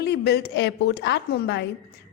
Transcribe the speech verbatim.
Fully built airport at Mumbai